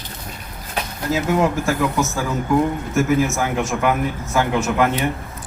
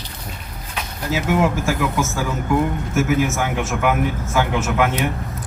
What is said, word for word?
Nie byłoby tego posterunku, gdyby nie zaangażowanie, zaangażowanie